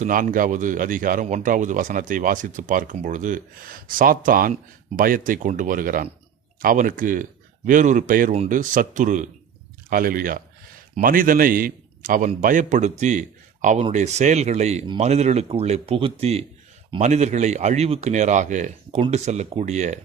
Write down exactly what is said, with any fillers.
நான்காவது அதிகாரம் ஒன்றாவது வசனத்தை வாசித்து பார்க்கும் பொழுது, சாத்தான் பயத்தை கொண்டு வருகிறான். அவனுக்கு வேறொரு பெயர் உண்டு, சத்துரு. ஹல்லேலூயா. மனிதனை அவன் பயப்படுத்தி அவனுடைய செயல்களை மனிதர்களுக்குள்ளே புகுத்தி மனிதர்களை அழிவுக்கு நேராக கொண்டு செல்லக்கூடிய